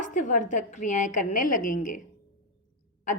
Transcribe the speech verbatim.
स्वास्थ्यवर्धक क्रियाएं करने लगेंगे।